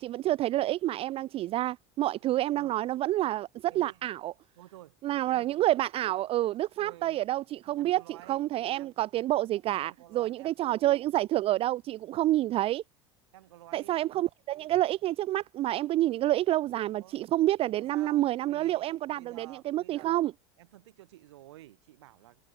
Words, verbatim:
chị vẫn chưa thấy lợi ích mà em đang chỉ ra. Mọi thứ em đang nói nó vẫn là rất là ảo. Nào là những người bạn ảo ở ừ, Đức, Pháp, Tây ở đâu chị không biết, chị không thấy em có tiến bộ gì cả. Rồi những cái trò chơi, những giải thưởng ở đâu chị cũng không nhìn thấy. Tại sao em không nhìn ra những cái lợi ích ngay trước mắt mà em cứ nhìn những cái lợi ích lâu dài mà chị không biết là đến năm năm, mười năm nữa liệu em có đạt được đến những cái mức gì không? Em phân tích cho chị rồi, chị bảo là